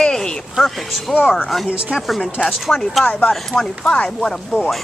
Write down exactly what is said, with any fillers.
A perfect score on his temperament test, twenty-five out of twenty-five. What a boy.